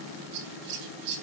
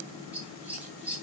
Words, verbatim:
(no speech)